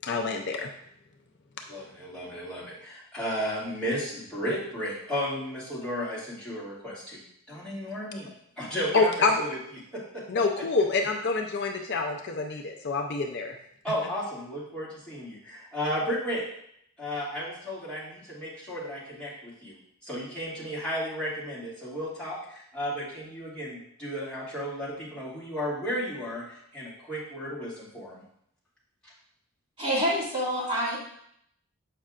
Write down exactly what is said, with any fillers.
I'll land there. Love it, love it, love it. Uh, Miss Brit Brit. Um, Miss Ladora, I sent you a request too. Don't ignore me. I'm joking. Oh, I'm with you. No, cool. And I'm going to join the challenge because I need it. So I'll be in there. Oh, awesome. Look forward to seeing you. Uh, Brit Brit, uh, I was told that I need to make sure that I connect with you. So you came to me highly recommended. So we'll talk. Uh, but can you, again, do an outro, let people know who you are, where you are, and a quick word of wisdom for them. Hey, hey. So I...